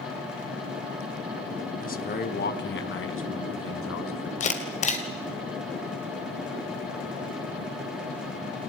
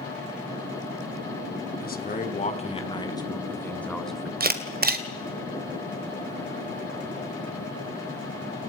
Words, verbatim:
It's very walking at night is one of the things I always forget.